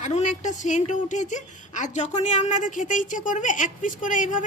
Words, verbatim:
দারুণ একটা সেন্টও উঠেছে। আর যখনই আপনাদের খেতে ইচ্ছে করবে এক পিস করে এইভাবে